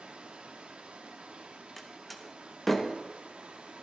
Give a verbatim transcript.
(no speech)